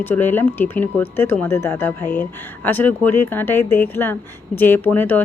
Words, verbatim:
চলে এলাম টিফিন করতে তোমাদের দাদা ভাইয়ের। আসলে ঘড়ির কাঁটায় দেখলাম যে পৌনে দশ